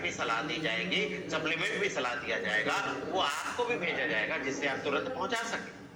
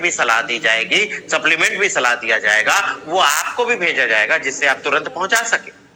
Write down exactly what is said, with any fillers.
भी सलाह दी जाएगी, सप्लीमेंट भी सलाह दिया जाएगा, वो आपको भी भेजा जाएगा जिससे आप तुरंत पहुंचा सके।